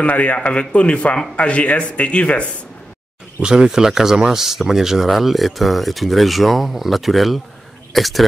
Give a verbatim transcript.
avec ONUFEM, A G S et U V E S. Vous savez que la Casamance, de manière générale, est, un, est une région naturelle extrêmement